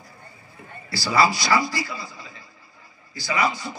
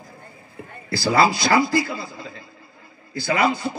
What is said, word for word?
इस्लाम शांति का मजहब है, इस्लाम